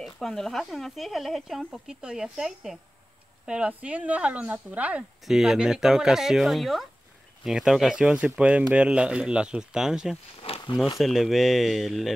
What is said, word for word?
Cuando las hacen así se les echa un poquito de aceite, pero así no es a lo natural. Sí, en esta ocasión, yo, en esta ocasión eh, si pueden ver la, la sustancia, no se le ve el,